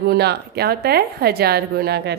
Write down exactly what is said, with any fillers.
गुना, क्या होता है हजार गुना कर